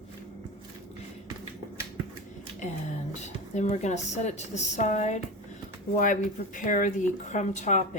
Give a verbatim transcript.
And then we're going to set it to the side while we prepare the crumb topping.